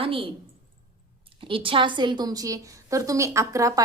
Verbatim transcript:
आणि इच्छा असेल तुमची तर तुम्ही अकरा